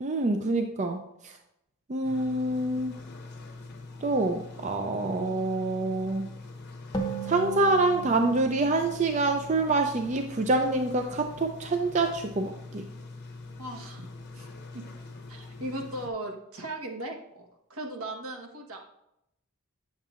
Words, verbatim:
음 그니까. 음 또 어 상사랑 단둘이 한 시간 술 마시기, 부장님과 카톡 천자 주고받기. 와, 이것도 최악인데? 어, 그래도 나는 후자.